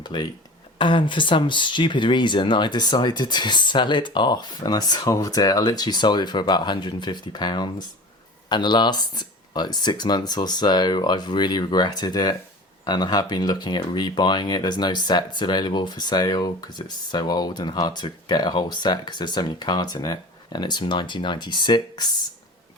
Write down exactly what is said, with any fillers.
complete. And for some stupid reason, I decided to sell it off, and I sold it. I literally sold it for about one hundred and fifty pounds. And the last like six months or so, I've really regretted it, and I have been looking at rebuying it. There's no sets available for sale because it's so old and hard to get a whole set because there's so many cards in it. And it's from nineteen ninety-six.